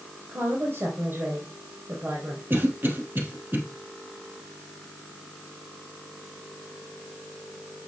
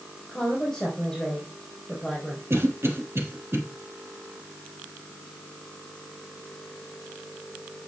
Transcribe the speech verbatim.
Collingwood supper is ready, replied one.